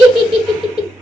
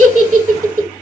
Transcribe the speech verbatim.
(no speech)